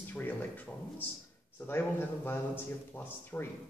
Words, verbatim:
three electrons, so they will have a valency of plus three.